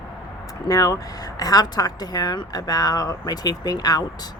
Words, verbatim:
Now, I have talked to him about my teeth being out